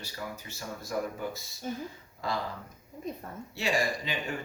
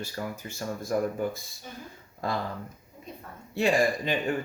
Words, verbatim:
just going through some of his other books. Mm-hmm. Um, That'd be fun. Yeah, and it, it